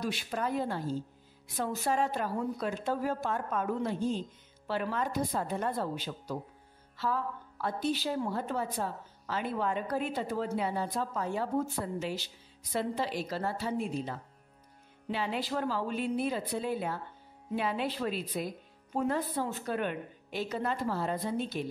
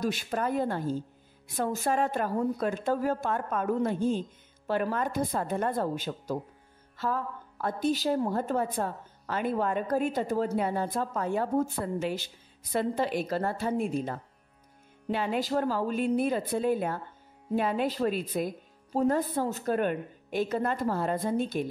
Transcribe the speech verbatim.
दुष्प्राय नाही. संसारात राहून कर्तव्य पार पाडूनही परमार्थ साधला जाऊ शकतो. हा अतिशय महत्त्वाचा आणि वारकरी तत्त्वज्ञानाचा पायाभूत संदेश संत एकनाथांनी दिला. ज्ञानेश्वर माऊलींनी रचलेल्या ज्ञानेश्वरीचे पुनःसंस्करण एकनाथ महाराजांनी केले.